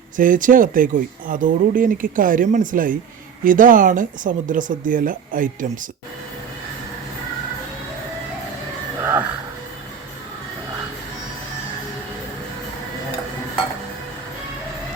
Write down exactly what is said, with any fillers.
ചേച്ചി അകത്തേക്ക് പോയി. അതോടുകൂടി എനിക്ക് കാര്യം മനസ്സിലായി. ഇതാണ് സമുദ്രസദ്യയിലെ ഐറ്റംസ്.